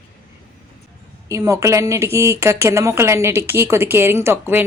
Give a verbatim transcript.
ఈ మొక్కలన్నిటికీ కింద మొక్కలన్నిటికీ కొద్ది కేరింగ్ తక్కువే.